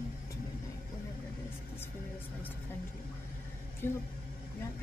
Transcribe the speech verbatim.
to midnight, whenever it is. This video is supposed to offend you. If you look, you have